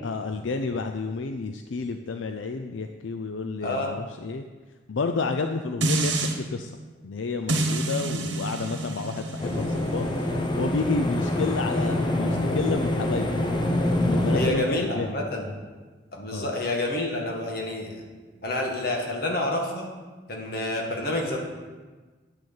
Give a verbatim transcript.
اه الجاني بعد يومين يشكي لي بدمع العين، يحكي ويقول لي ما اه اعرفش ايه. برضه عجبني في الاغنيه ان هي بتحكي قصه، ان هي موجوده وقاعده مثلا مع واحد صاحبها في الصبح، هو بيجي بيشكي لنا على بيشتكي لنا من حبايبه وفي هي الاخر جميلة بيحكي. عامة. بالظبط اه هي جميلة. أنا ب- يعني أنا اللي خلاني أعرفها كان برنامج ذا